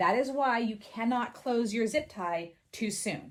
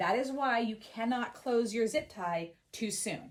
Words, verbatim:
That is why you cannot close your zip tie too soon.